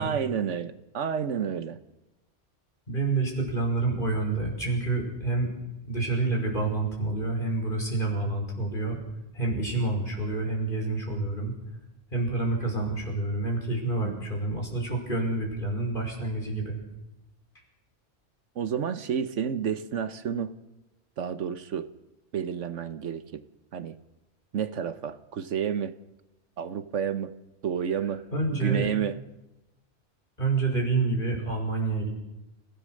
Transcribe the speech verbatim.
Aynen öyle. Aynen öyle. Benim de işte planlarım o yönde. Çünkü hem dışarıyla bir bağlantım oluyor, hem burasıyla bağlantım oluyor. Hem işim olmuş oluyor, hem gezmiş oluyorum. Hem paramı kazanmış oluyorum, hem keyfime bakmış oluyorum. Aslında çok yönlü bir planın başlangıcı gibi. O zaman şeyi senin destinasyonu daha doğrusu belirlemen gerekir. Hani ne tarafa? Kuzeye mi? Avrupa'ya mı? Doğuya mı? Güney'e Önce, mi? önce dediğim gibi Almanya'ya